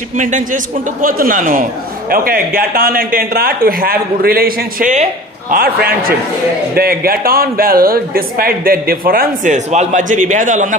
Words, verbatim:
Ship maintain చేసుకుంటూ పోతున్నాను. Okay, get on అంటే ఏంట్రా? To have good relationship are friendship. They get on well despite there differences. వాళ్ళ మధ్య విభేదాలు ఉన్న